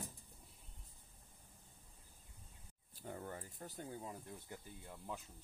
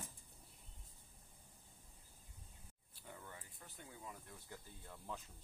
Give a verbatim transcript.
Alrighty, first thing we want to do is get the uh, mushrooms